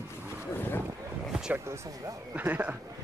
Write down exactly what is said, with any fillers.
Check those things out. Yeah.